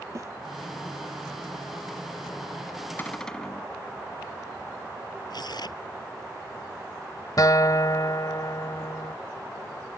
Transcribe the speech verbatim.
(no speech)